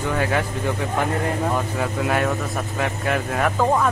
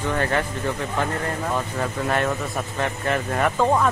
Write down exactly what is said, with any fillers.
जो है guys video पे बने रहना और चैनल पे नए हो तो सब्सक्राइब कर देना। तो